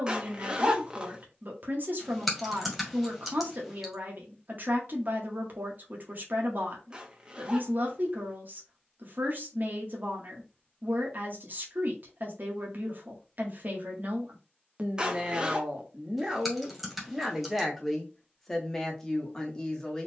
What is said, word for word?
in their own court, but princes from afar, who were constantly arriving, attracted by the reports which were spread abroad that these lovely girls, the first maids of honor, were as discreet as they were beautiful, and favored no one. "Now, no, not exactly," said Matthew uneasily.